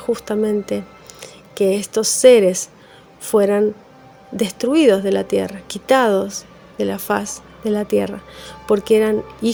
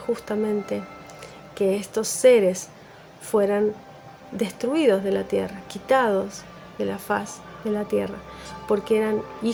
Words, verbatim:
justamente que estos seres fueran destruidos de la tierra, quitados de la faz de la tierra, porque eran hijos